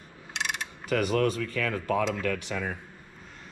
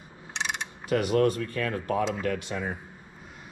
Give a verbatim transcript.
to as low as we can with bottom dead center.